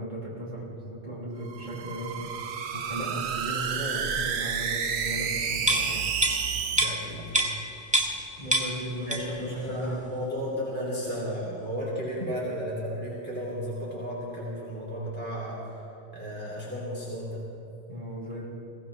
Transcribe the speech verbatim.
حضرتك مثلا بتطلع نزلت بشكل رسمي وخلقنا نتيجة كده الموضوع قدامنا لسه. هو الكبير بقى اللي نتقابلهم كده ونظبط مع بعض نتكلم في الموضوع بتاع آه، أشباه المصادر ده. هو زي